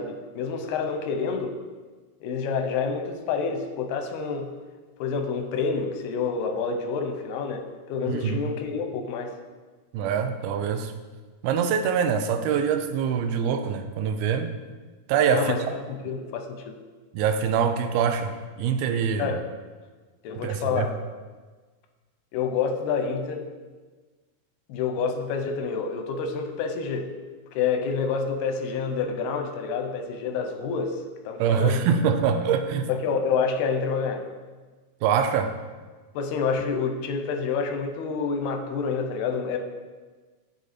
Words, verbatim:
Mesmo os caras não querendo, eles já, já é muito disparelho. Se botasse um, por exemplo, um prêmio, que seria a bola de ouro no final, né? Pelo menos os times não queriam um pouco mais. É, talvez. Mas não sei também, né? Só teoria do, de louco, né? Quando vê. Tá, e a final. Faz sentido, faz sentido. E a final, o que tu acha? Inter e. Cara, eu vou te falar. Eu gosto da Inter e eu gosto do P S G também. Eu, eu tô torcendo pro P S G. Porque é aquele negócio do P S G underground, tá ligado? O P S G das ruas, que tá falando. Só que eu, eu acho que a Inter vai ganhar. Tu acha? Tipo assim, eu acho o time do P S G eu acho muito imaturo ainda, tá ligado? É,